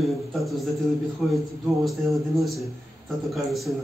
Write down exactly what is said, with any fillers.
Тато з дитиною підходять, довго стояли, дивилися, тато каже сину: